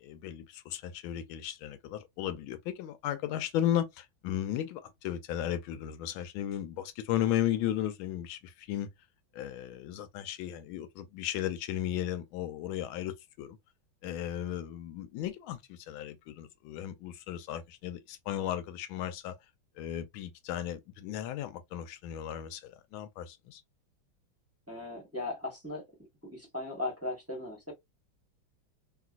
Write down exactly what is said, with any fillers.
eee, belli bir sosyal çevre geliştirene kadar olabiliyor. Peki bu arkadaşlarınla, ımm, ne gibi aktiviteler yapıyordunuz? Mesela, işte, ne bileyim, basket oynamaya mı gidiyordunuz? Ne bileyim, işte, bir film, eee, zaten şey, hani, bir oturup bir şeyler içelim, yiyelim, o orayı ayrı tutuyorum. Eee, ne gibi aktiviteler yapıyordunuz? Hem uluslararası arkadaşın ya da İspanyol arkadaşın varsa, eee, bir iki tane neler yapmaktan hoşlanıyorlar mesela? Ne yaparsınız? Eee, ya, aslında bu İspanyol arkadaşlarımla mesela